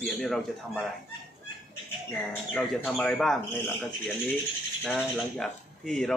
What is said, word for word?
เกษียณเนี่ยเราจะทำอะไรนะเราจะทำอะไรบ้างในหลังเกษียณนี้นะหลังจากที่เรา